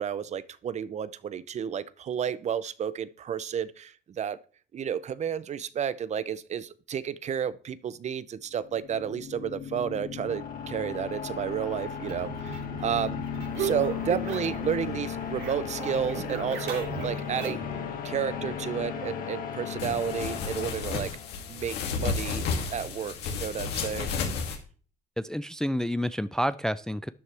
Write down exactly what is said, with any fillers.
I was like twenty-one, twenty-two, like polite, well-spoken person that, you know, commands respect and like is is taking care of people's needs and stuff like that, at least over the phone. And I try to carry that into my real life, you know. Um, so definitely learning these remote skills and also like adding character to it and, and personality in order to like make money at work. You know what I'm saying? It's interesting that you mentioned podcasting